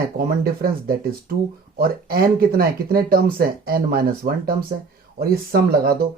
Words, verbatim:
common difference that is to, और n कितना है, कितने टर्म्स हैं, n माइनस वन टर्म्स है, और ये सम लगा दो